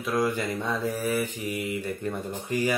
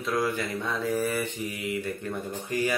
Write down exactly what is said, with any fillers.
de animales y de climatología.